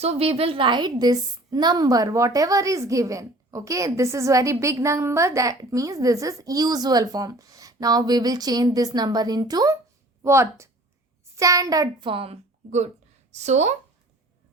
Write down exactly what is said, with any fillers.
So we will write this number, whatever is given. Okay, this is very big number. That means this is usual form. Now we will change this number into what? Standard form. Good. So